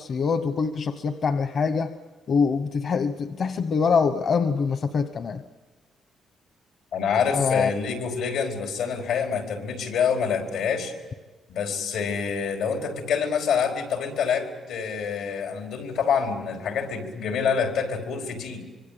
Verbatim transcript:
شخصيات، وكل شخصية بتعمل حاجة، وبتتحسب بالورقة والقلم وبالمسافات كمان. انا عارف آه، ليج اوف ليجندز، بس انا الحقيقه ما اهتمتش بيها وما لعبتهاش. بس آه، لو انت بتتكلم مثلا عندي، طب انت لعبت آه، انا من ضمن طبعا الحاجات الجميله اللي لعبتها كانت وولف تيم.